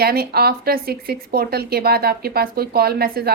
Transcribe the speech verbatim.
यानी after six six portal के बाद आपके पास कोई कॉल मैसेज